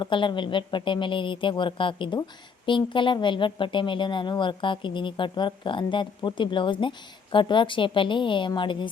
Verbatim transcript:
Colour velvet ಪಟ್ಟೆ ಮೇಲೆ ಈ ರೀತಿಯಾಗಿ ವರ್ಕ್ ಹಾಕಿದ್ದು. ಪಿಂಕ್ ಕಲರ್ ವೆಲ್ವೆಟ್ ಪಟ್ಟೆ ಮೇಲೆ ನಾನು ವರ್ಕ್ ಹಾಕಿದ್ದೀನಿ ಕಟ್ ವರ್ಕ್, ಅಂದರೆ ಅದು ಪೂರ್ತಿ ಬ್ಲೌಸ್ನೇ ಕಟ್ ವರ್ಕ್ ಶೇಪಲ್ಲಿ ಮಾಡಿದ್ದೀನಿ.